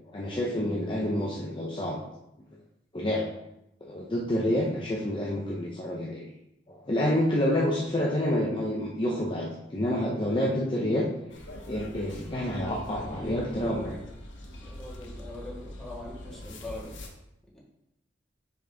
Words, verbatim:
انا شايف ان الاهلي المصري لو صعد ولعب ضد الريال، انا شايف ان الاهلي ممكن يتفرج عليه. الاهلي ممكن لو لعب قصاد فرقه تانيه ما ما يخرج عادي، انما لو لعب ضد الريال الاهلي هيعقر الريال بطريقه مرعبه.